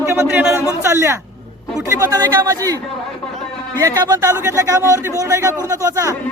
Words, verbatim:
मुख्यमंत्री येणार म्हणून चालल्या, कुठली पद्धत आहे कामाची? एका पण तालुक्यातल्या कामावरती बोर्ड आहे का पूर्णत्वाचा?